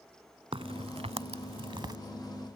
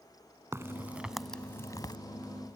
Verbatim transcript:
(no speech)